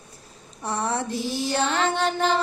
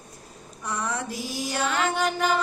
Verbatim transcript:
Adiang